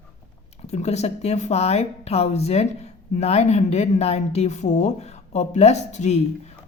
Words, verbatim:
तो इनको लिख सकते हैं five thousand nine hundred ninety four और प्लस थ्री,